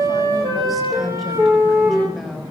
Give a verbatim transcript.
Final most abject cringing bow.